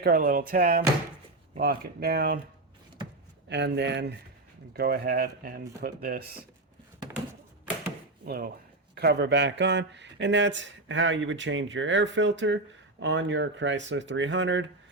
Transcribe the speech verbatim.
our little tab, lock it down, and then go ahead and put this little cover back on. And that's how you would change your air filter on your Chrysler three hundred.